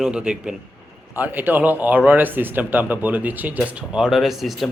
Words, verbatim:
মতো দেখবেন। আর এটা হলো অর্ডারের সিস্টেমটা আমরা বলে দিচ্ছি, জাস্ট অর্ডারের সিস্টেম